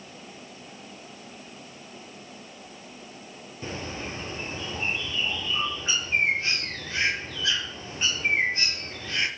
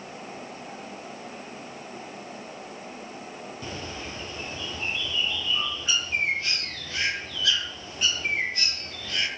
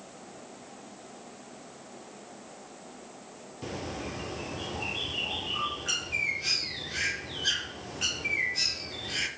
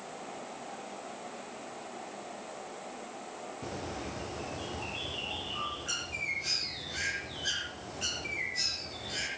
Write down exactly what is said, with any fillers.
(no speech)